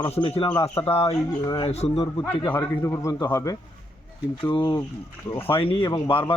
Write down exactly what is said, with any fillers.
আমরা শুনেছিলাম রাস্তাটা এই সুন্দরপুর থেকে হরেকৃষ্ণপুর পর্যন্ত হবে, কিন্তু হয়নি এবং বারবার